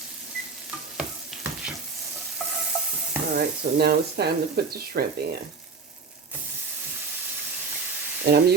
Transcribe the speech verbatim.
All right, so now it's time to put the shrimp in. And I'm